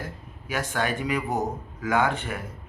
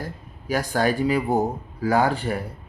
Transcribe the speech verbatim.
या साइज में वो लार्ज है